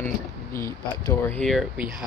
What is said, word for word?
On the back door here we have